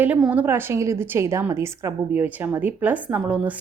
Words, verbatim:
ഇതിൽ മൂന്ന് പ്രാവശ്യമെങ്കിലും ഇത് ചെയ്താൽ മതി, സ്ക്രബ് ഉപയോഗിച്ചാൽ മതി. പ്ലസ് നമ്മളൊന്ന്